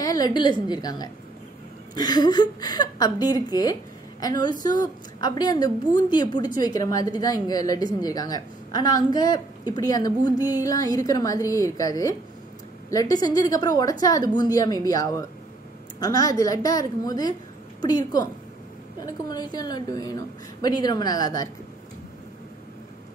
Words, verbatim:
லட்டில் செஞ்சுருக்காங்க. அப்படி இருக்கு. அண்ட் ஆல்சோ அப்படியே அந்த பூந்தியை பிடிச்சி வைக்கிற மாதிரி தான் இங்கே லட்டு செஞ்சுருக்காங்க. ஆனால் அங்கே இப்படி அந்த பூந்தியெலாம் இருக்கிற மாதிரியே இருக்காது. லட்டு செஞ்சதுக்கப்புறம் உடச்சா அது பூந்தியா மேபி ஆகும். ஆனால் அது லட்டாக இருக்கும்போது இப்படி இருக்கும். எனக்கு மலேசியன் லட்டு வேணும். பட் இது ரொம்ப நல்லா தான் இருக்குது.